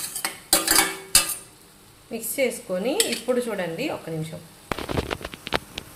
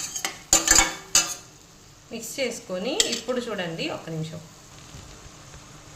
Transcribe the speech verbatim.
mix చేసుకొని ఇప్పుడు చూడండి ఒక్క నిమిషం